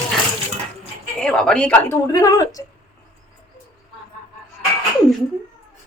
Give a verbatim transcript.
এ বাবা রে, কালি তো উঠবে না মনে হচ্ছে।